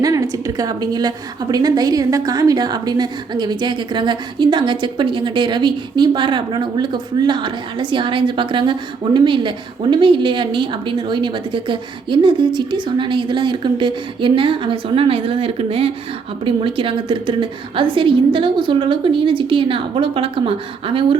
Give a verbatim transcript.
என்ன நினச்சிட்டு இருக்க அப்படிங்கல, அப்படின்னா தைரியம் இருந்தால் காமிடா அப்படின்னு அங்கே விஜயா கேட்குறாங்க. இந்தாங்க செக் பண்ணிக்கங்க டே ரவி நீ பாரு அப்படின்னு உள்ளுக்க ஃபுல்லாக அரை அலசி ஆராய்ஞ்சு பார்க்குறாங்க. ஒன்றுமே இல்லை ஒன்றுமே இல்லையா நீ அப்படின்னு ரோஹினியை பார்த்து கேட்க, என்னது சிட்டி சொன்னானே இதெல்லாம் இருக்குன்ட்டு, என்ன அவன் சொன்னானே இதெல்லாம் தான் இருக்குன்னு அப்படி முழிக்கிறாங்க திரு திருன்னு. அது சரி இந்தளவுக்கு சொல்கிற அளவுக்கு நீனும் சிட்டி என்ன அவ்வளோ பழக்கமா, அவன் ஒரு